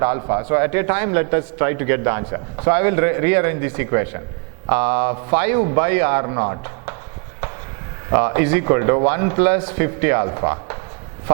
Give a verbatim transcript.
alpha. So at a time, let us try to get the answer. So I will re rearrange this equation. Uh, five by R naught uh, is equal to one plus fifty alpha.